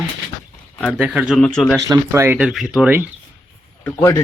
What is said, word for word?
আর দেখার জন্য চলে আসলাম প্রায় এটার ভিতরেই। তো কয়টা